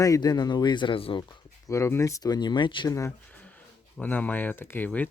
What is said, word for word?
Вона йде на новий зразок. Виробництво Німеччина. Вона має такий вид.